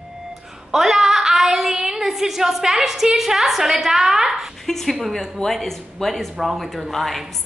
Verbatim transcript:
Hola, Eileen. This is your Spanish teacher, Soledad. These people will be like, what is, what is wrong with their lives?